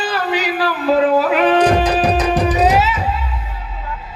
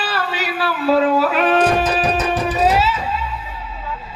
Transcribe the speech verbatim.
number one